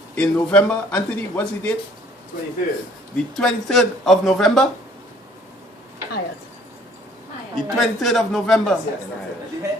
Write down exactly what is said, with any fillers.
in November. Anthony, what's the date? twenty-third. The twenty-third of November? Hayat. The twenty-third of November. Yes, yes.